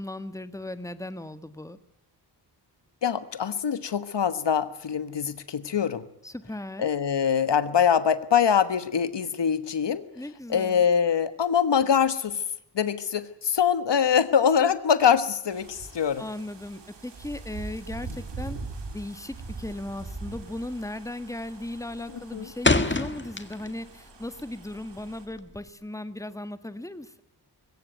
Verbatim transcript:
Landırdı ve neden oldu bu? Ya, aslında çok fazla film, dizi tüketiyorum. Süper. Eee, yani bayağı bay bayağı bir, eee, izleyiciyim. Ne güzel. Eee, ama Magarsus demek istiyo son, eee, olarak Magarsus demek istiyorum. Anladım. E, peki, eee, gerçekten değişik bir kelime aslında. Bunun nereden geldiğiyle Hı alakalı bir hı. şey geçiyor mu dizide? Hani, nasıl bir durum? Bana böyle başından biraz anlatabilir misin?